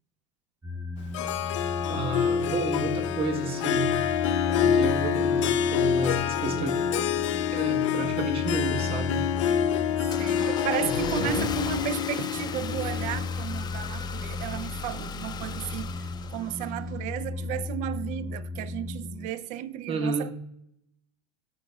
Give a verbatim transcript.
Ah, bom, outra coisa assim, que eu vou tentar focar mais nessa questão, é praticamente nulo, sabe? Certo. Parece que começa com uma perspectiva do olhar como da natureza. Ela me falou uma coisa assim, como se a natureza tivesse uma vida, porque a gente vê sempre nossa Uhum.